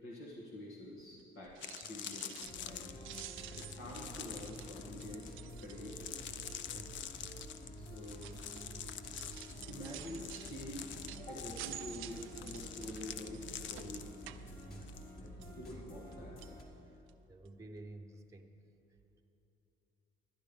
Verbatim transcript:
Pressure situations back to the chance to learn from Indian tradition. So imagine seeing a person in the story of you would want that. That would be very interesting.